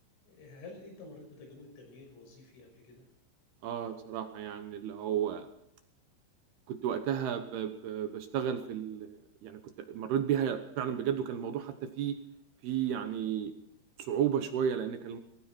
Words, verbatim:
هل أنت مرّيت بتجربة تغيير وظيفي قبل كده؟ آه بصراحة يعني اللي هو كنت وقتها ب ب باشتغل في ال يعني كنت مرّيت بيها فعلًا بجد، وكان الموضوع حتى فيه فيه يعني صعوبة شوية، لإن كان